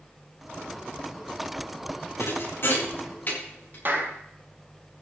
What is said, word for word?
(no speech)